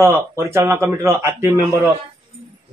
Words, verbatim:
परिचालना committee active member